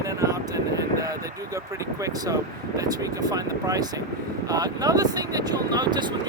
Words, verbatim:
in and out, and, and uh, they do go pretty quick, so that's where you can find the pricing. Uh, another thing that you'll notice when